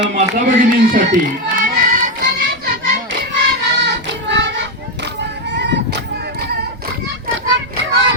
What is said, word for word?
माता भगिनींसाठी